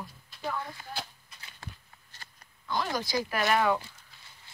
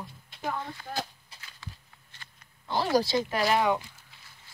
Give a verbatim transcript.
Get all this stuff. I want to go check that out.